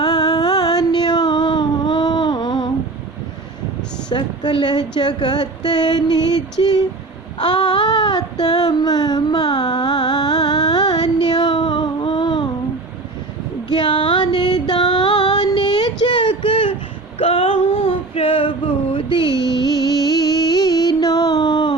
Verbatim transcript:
सकल जगत निज आत्म मान्यो ज्ञान दान जग कहूँ प्रभु दी